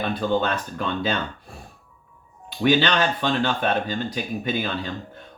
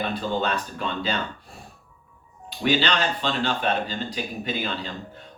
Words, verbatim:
until the last had gone down. We had now had fun enough out of him, and taking pity on him,